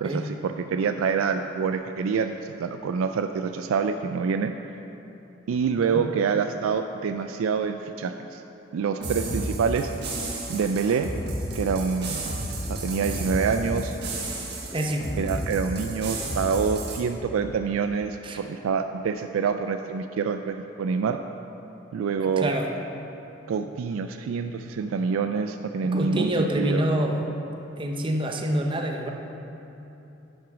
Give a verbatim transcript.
Pero es así, porque quería traer a los jugadores que quería, entonces claro, con una oferta irrechazable que no viene, y luego que ha gastado demasiado en fichajes. Los tres principales, Dembélé, que era un, o sea, tenía diecinueve años, era, era un niño, pagó ciento cuarenta millones porque estaba desesperado por la extrema izquierda después de Neymar. Luego claro. Coutinho, ciento sesenta millones, no tiene Coutinho terminó en siendo, haciendo nada en el